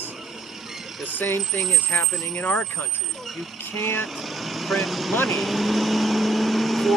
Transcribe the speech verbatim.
The same thing is happening in our country. You can't print money